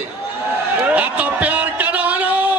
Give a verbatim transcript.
এত প্যার কেন হলো?